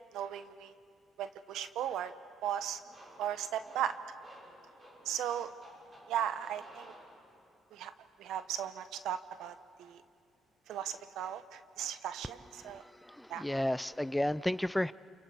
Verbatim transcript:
knowing we when to push forward, pause, or step back. So, yeah, I think we have we have so much talk about the philosophical discussion. So, yeah, Yes, again, thank you for